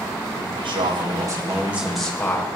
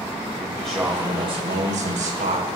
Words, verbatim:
Genre from most lonesome spot.